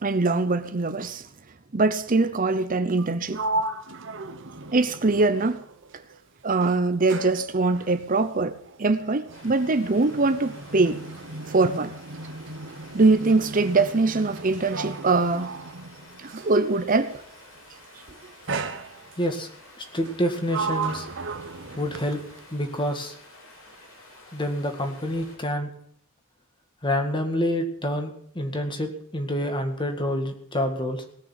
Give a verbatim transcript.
and long working hours, but still call it an internship. It's clear, no? Uh, they just want a proper employee, but they don't want to pay for one. Do you think strict definition of internship uh, role would help? Yes, strict definitions would help because then the company can randomly turn internship into a unpaid role job roles.